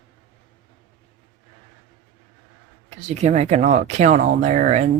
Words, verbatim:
because you can make a count on there, and